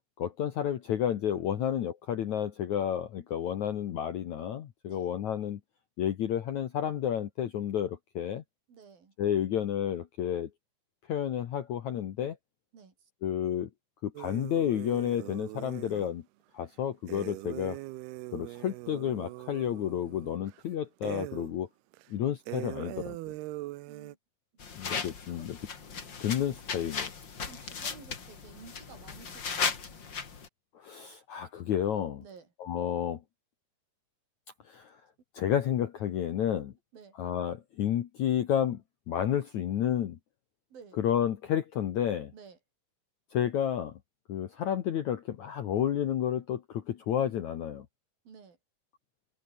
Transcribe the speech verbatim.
그 어떤 사람이 제가 인제 원하는 역할이나 제가 그러니까 원하는 말이나 제가 네. 원하는 얘기를 하는 사람들한테 좀 더 이렇게 네. 제 의견을 이렇게 표현을 하고 하는데 네. 그 그 반대 의견에 드는 사람들에 간 가서 그거를 제가 그거를 설득을 막 하려고 그러고 "너는 틀렸다." 그러고 이런 스타일은 아니더라고요. 이렇게 좀 이렇게 듣는 스타일이에요. 근데 그런데 되게 인기가 많으시대요. 아 그게요. 네. 어 제가 생각하기에는 네. 아 인기가 많을 수 있는 네. 그런 캐릭터인데 네. 제가 그 사람들이랑 이렇게 막 어울리는 거를 또 그렇게 좋아하진 않아요. 네.